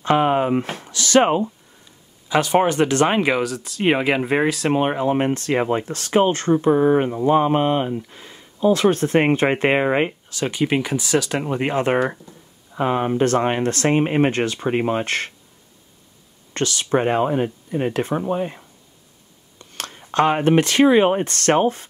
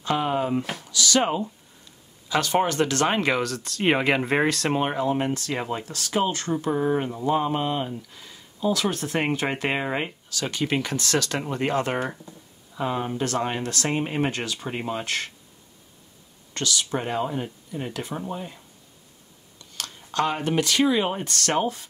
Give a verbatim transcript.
Um, so, as far as the design goes, it's, you know, again, very similar elements. You have like the Skull Trooper and the llama and all sorts of things right there, right? So keeping consistent with the other um, design, the same images pretty much, just spread out in a, in a different way. Uh, the material itself